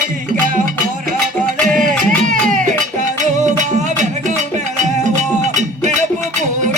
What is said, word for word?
போறவளே தருவா விறகு மேலவோ நெருப்பு பூர